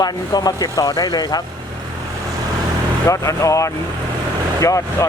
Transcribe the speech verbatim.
ปันก็มาเก็บต่อได้เลยครับยอดอ่อนๆยอด